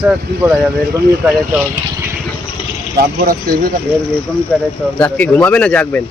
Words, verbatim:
কি করা যাবে, এরকমই কাজে চলবে। রাত ভর আজকে এরকমই কাজে চলবে। রাত কি ঘুমাবে না জাগবেন?